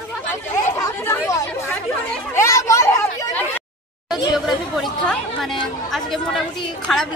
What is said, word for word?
geography পরীক্ষা মানে আজকে মোটামুটি খারাপ